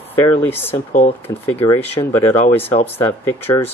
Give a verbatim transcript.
fairly simple configuration, but it always helps to have pictures